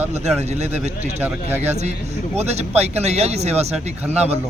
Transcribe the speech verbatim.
ਲੁਧਿਆਣਾ ਜ਼ਿਲ੍ਹੇ ਦੇ ਵਿੱਚ ਟੀਚਾ ਰੱਖਿਆ ਗਿਆ ਸੀ। ਉਹਦੇ 'ਚ ਭਾਈ ਕਨਈਆ ਜੀ ਸੇਵਾ ਸੋਸਾਇਟੀ ਖੰਨਾ ਵੱਲੋਂ